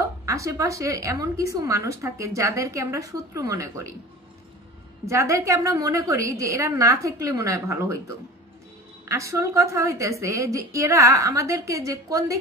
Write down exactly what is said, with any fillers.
আশেপাশের এমন কিছু মানুষ থাকে যাদেরকে আমরা শত্রু মনে করি, যাদেরকে আমরা মনে করি যে এরা না থাকলে মনে হয় ভালো হইতো। আসল কথা হইতেছে যে এরা আমাদেরকে যে কোন